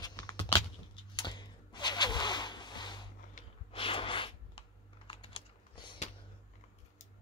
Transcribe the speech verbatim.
(no speech)